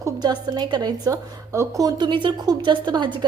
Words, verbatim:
खूप जास्त नाही करायचं. खूप तुम्ही जर खूप जास्त भाजी